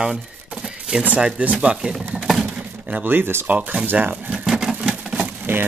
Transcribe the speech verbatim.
down inside this bucket, and I believe this all comes out.